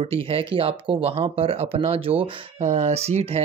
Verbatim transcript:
है कि आपको वहाँ पर अपना जो सीट है